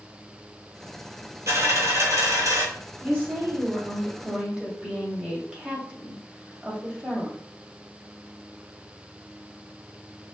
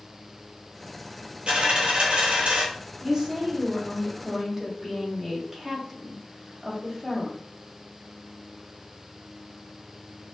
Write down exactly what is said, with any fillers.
You say you were on the point of being made captain of the Pharaon.